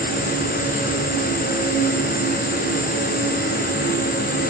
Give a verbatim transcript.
(no speech)